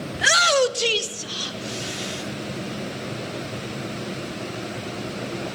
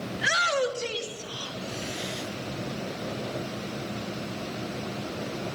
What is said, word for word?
Oh, Jesus!